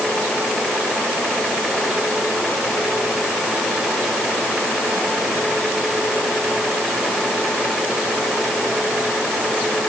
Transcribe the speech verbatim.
(no speech)